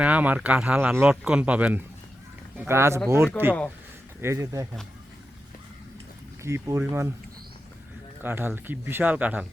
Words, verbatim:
আম আর কাঁঠাল আর লটকন পাবেন, গাছ ভর্তি। এই যে দেখেন কি পরিমাণ কাঁঠাল, কি বিশাল কাঁঠাল।